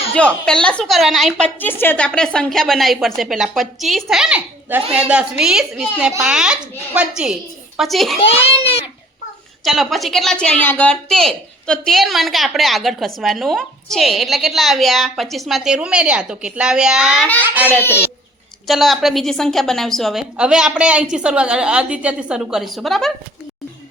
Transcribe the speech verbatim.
જો પહેલાં શું કરવાના, અહીં પચીસ છે તો આપણે સંખ્યા બનાવવી પડશે. પહેલાં પચીસ થાય ને, દસ ને દસ વીસ, વીસ ને પાંચ પચીસ. પછી ચાલો પછી કેટલા છે અહીંયા આગળ તેર. તો તેર માન કે આપણે આગળ ખસવાનું છે એટલે કેટલા આવ્યા, પચીસમાં તેર ઉમેર્યા તો કેટલા આવ્યા આડત્રીસ. ચલો આપણે બીજી સંખ્યા બનાવીશું. હવે હવે આપણે અહીંથી શરૂઆત આદિત્યથી શરૂ કરીશું. બરાબર.